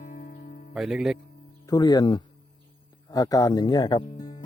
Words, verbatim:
ใบเล็กๆทุเรียนอาการอย่างเงี้ยครับ